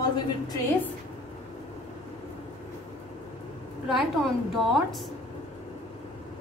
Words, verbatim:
or we will trace right on dots